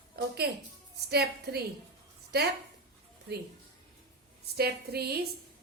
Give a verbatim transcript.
Okay, step three. Step three. Step three is